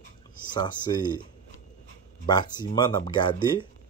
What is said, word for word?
Ça c'est bâtiment n'a gardé